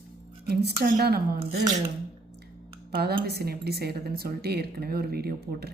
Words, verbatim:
இன்ஸ்டண்ட்டாக நம்ம வந்து பாதாம் பிசின் எப்படி செய்கிறதுன்னு சொல்லிட்டு ஏற்கனவே ஒரு வீடியோ போட்டிருக்கேன்.